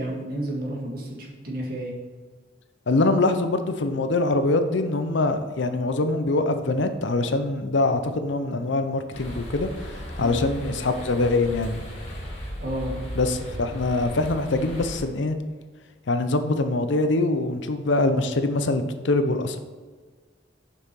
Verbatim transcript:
ننزل نروح نبص نشوف الدنيا فيها ايه. اللي انا ملاحظه برضو في المواضيع العربيات دي ان هم يعني معظمهم بيوقف بنات، علشان ده اعتقد نوع من انواع الماركتينج وكده، علشان يسحبوا زباين يعني. اه. بس فاحنا فاحنا محتاجين بس ان ايه، يعني نظبط المواضيع دي ونشوف بقى المشاريب مثلا اللي بتطلب والاسعار.